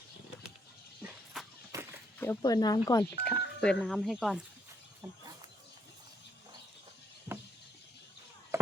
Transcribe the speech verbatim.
เดี๋ยวเปิดน้ำก่อนค่ะเปิดน้ำให้ก่อน